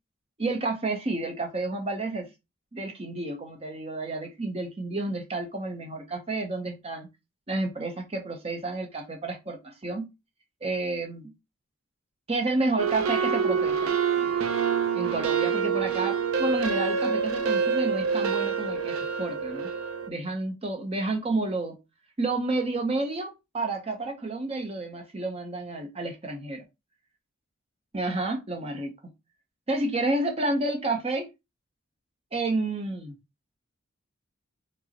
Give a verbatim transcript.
Y el café, sí, del café de Juan Valdez es del Quindío, como te digo, de allá de- del Quindío, donde está el- como el mejor café, es donde están las empresas que procesan el café para exportación, eh, que es el mejor café que se procesa en Colombia, porque por acá, por lo general, el café que se consume no es tan bueno como el que se exporta, ¿no? Dejan, to- dejan como lo, lo medio medio para acá, para Colombia, y lo demás sí lo mandan al, al extranjero. Ajá, lo más rico. Entonces, si quieres ese plan del café, en,